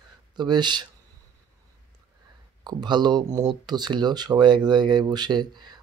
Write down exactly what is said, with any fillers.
তো বেশ খুব ভালো মুহূর্ত ছিল, সবাই এক জায়গায় বসে